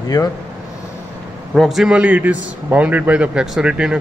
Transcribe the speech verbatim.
Here, proximally it is bounded by the flexor retina